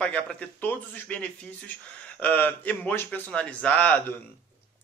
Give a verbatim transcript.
pagar para ter todos os benefícios, uh, emoji personalizado,